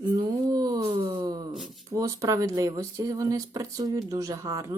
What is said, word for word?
Ну, по справедливості вони спрацюють дуже гарно.